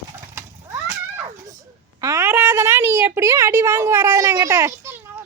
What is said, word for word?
ஆராதனா நீ எப்படியோ அடி வாங்கு ஆராதனா என்கிட்ட.